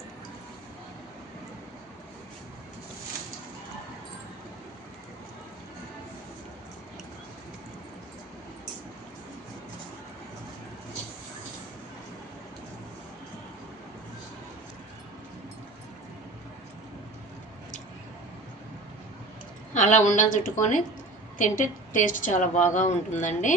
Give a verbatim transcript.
అలా ఉండలు చుట్టుకొని తింటే టేస్ట్ చాలా బాగా ఉంటుందండి.